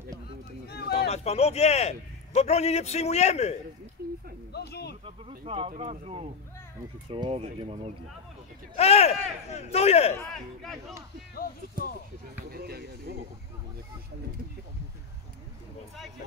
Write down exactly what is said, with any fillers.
Dawać panowie! W obronie nie przyjmujemy! Musi przełożyć, nie ma nogi. E! Co jest?